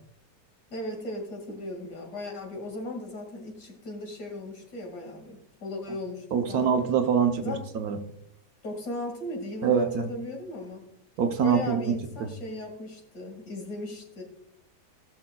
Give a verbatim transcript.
Evet evet hatırlıyorum ya. Bayağı bir o zaman da zaten ilk çıktığında şey olmuştu ya bayağı bir. Olay olmuştu doksan falan. altıda falan çıkmıştı Zaten sanırım. doksan altı mıydı? Yılını Evet, evet. hatırlamıyorum ama doksan altı bayağı bir yılında insan çıktı. şey yapmıştı, izlemişti.